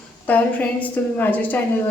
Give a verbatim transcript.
तर फ्रेंड्स, तुम्ही माझ्या चॅनलवर